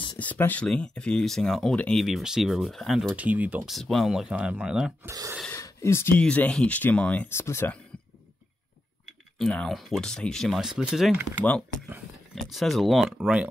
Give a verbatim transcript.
especially if you're using an older A V receiver with Android T V box as well, like I am right there, is to use a H D M I splitter. Now, what does the H D M I splitter do? Well, it says a lot right